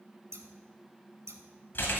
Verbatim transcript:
(no speech)